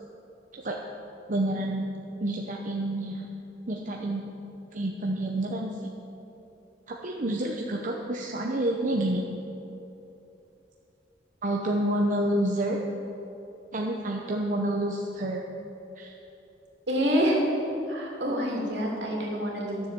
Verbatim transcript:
Itu kayak beneran nyeritain ya, nyeritain kehidupan dia beneran sih. Tapi Loser juga bagus, soalnya liriknya gini. I don't wanna lose her, and I don't wanna lose her. Eh, oh my god, I don't wanna lose